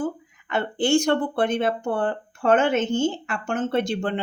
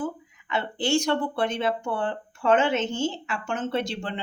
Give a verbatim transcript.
ଆଉ ଏଇ ସବୁ କରିବା ଫଳରେ ହିଁ ଆପଣଙ୍କ ଜୀବନ